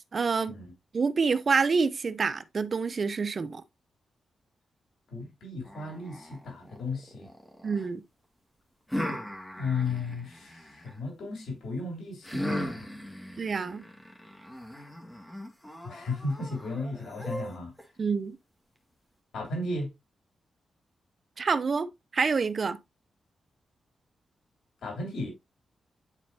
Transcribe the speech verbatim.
呃，嗯，不必花力气打的东西是什么？不必花力气打的东西。嗯，嗯，什么东西不用力气打？对呀，什么东西不用力气打？我想想啊，嗯，打喷嚏，差不多。还有一个，打喷嚏